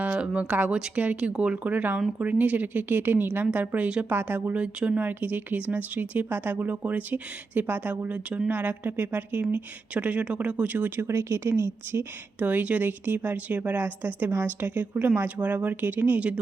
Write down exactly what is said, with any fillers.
কাগজকে আর কি গোল করে রাউন্ড করে নিয়ে সেটাকে কেটে নিলাম। তারপর এই যে পাতাগুলোর জন্য আর কি যে ক্রিসমাস ট্রি যে পাতাগুলো করেছি সেই পাতাগুলোর জন্য আর একটা পেপারকে এমনি ছোটো ছোটো করে কুচি কুচি করে কেটে নিচ্ছি। তো এই যে দেখতেই পারছি, এবার আস্তে আস্তে ভাঁজটাকে খুলে মাঝ বরাবর কেটে নিয়ে এই যে